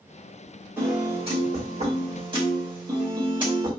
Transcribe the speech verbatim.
(no speech)